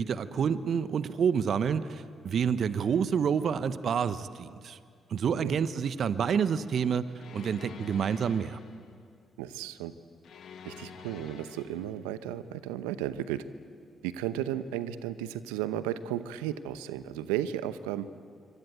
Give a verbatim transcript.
Gebiete erkunden und Proben sammeln, während der große Rover als Basis dient. Und so ergänzen sich dann beide Systeme und entdecken gemeinsam mehr. Das ist schon richtig cool, wenn man das so immer weiter, weiter und weiter entwickelt. Wie könnte denn eigentlich dann diese Zusammenarbeit konkret aussehen? Also welche Aufgaben